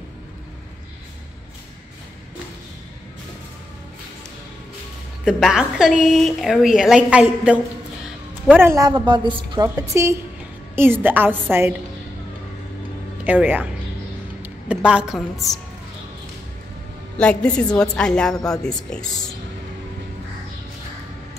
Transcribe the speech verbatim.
The balcony area, like I the what I love about this property is the outside area, the balconies. Like, this is what I love about this place.